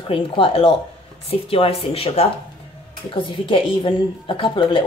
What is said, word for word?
cream quite a lot, sift your icing sugar, because if you get even a couple of little